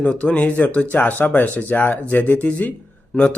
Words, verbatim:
নতুন হিজরত হচ্ছে আশা বা এসেছে, জেদেতিজি নতুন